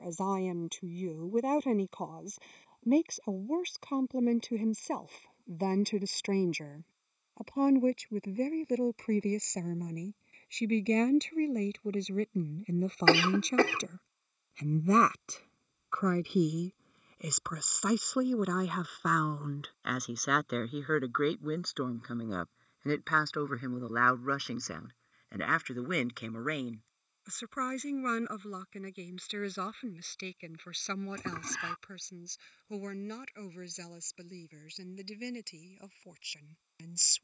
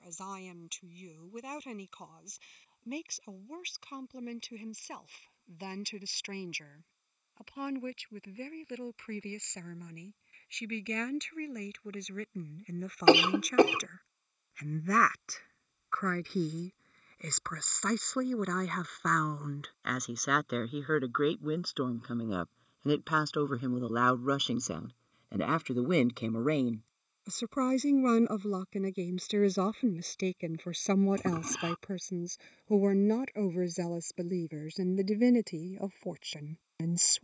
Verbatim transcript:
as I am to you, without any cause, makes a worse compliment to himself than to the stranger." Upon which, with very little previous ceremony, she began to relate what is written in the following chapter. "And that," cried he, "is precisely what I have found." As he sat there, he heard a great windstorm coming up, and it passed over him with a loud rushing sound, and after the wind came a rain. A surprising run of luck in a gamester is often mistaken for somewhat else by persons who are not overzealous believers in the divinity of fortune.